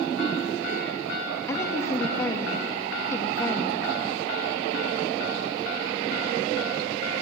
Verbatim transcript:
I think this will be fun. It'll be fun.